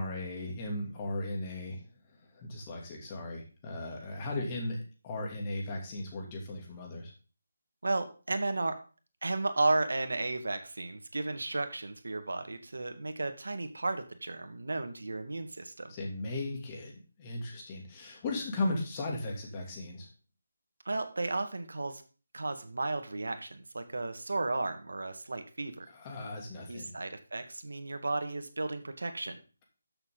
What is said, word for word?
R A, M R N A, I'm dyslexic, sorry. Uh, how do mRNA vaccines work differently from others? Well, M N R mRNA vaccines give instructions for your body to make a tiny part of the germ known to your immune system. Say make it. Interesting. What are some common side effects of vaccines? Well, they often cause, cause mild reactions like a sore arm or a slight fever. Uh, it's These nothing. side effects mean your body is building protection.